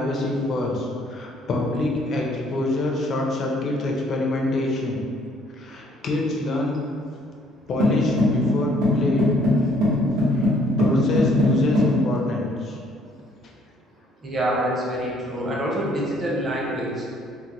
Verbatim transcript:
privacy first. Public exposure short circuits experimentation. Kids learn polish before play. Process loses importance. Yeah, that's very true. And also digital language.